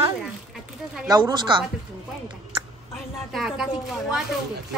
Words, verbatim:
Aquí te salía la Urusca. cuatro cincuenta. Casi cuatro.